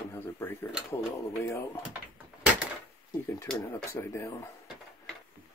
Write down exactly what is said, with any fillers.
Now the breaker is pulled all the way out. You can turn it upside down.